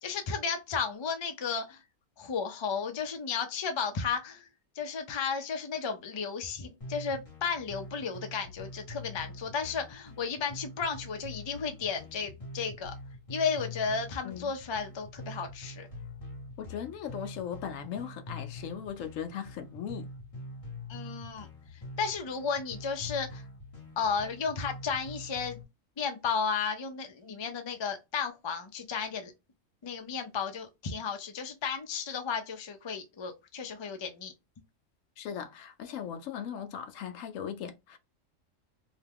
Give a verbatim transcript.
就是特别要掌握那个火候，就是你要确保它，就是它就是那种流心，就是半流不流的感觉，就特别难做。但是我一般去 brunch 我就一定会点这这个，因为我觉得他们做出来的都特别好吃。嗯、我觉得那个东西我本来没有很爱吃，因为我就觉得它很腻。嗯，但是如果你就是呃用它沾一些面包啊，用那里面的那个蛋黄去沾一点那个面包就挺好吃，就是单吃的话就是会我确实会有点腻。是的，而且我做的那种早餐它有一点